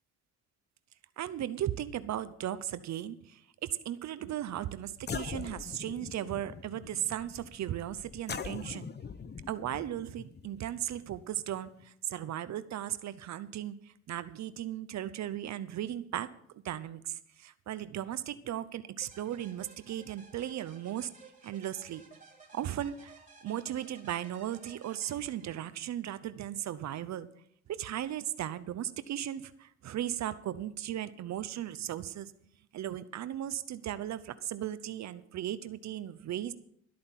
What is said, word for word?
And when you think about dogs again, it's incredible how domestication has changed ever, ever the sense of curiosity and attention. A wild wolf is intensely focused on survival tasks like hunting, navigating territory, and reading pack dynamics, while a domestic dog can explore, investigate, and play almost endlessly, often motivated by novelty or social interaction rather than survival, which highlights that domestication f- frees up cognitive and emotional resources, allowing animals to develop flexibility and creativity in ways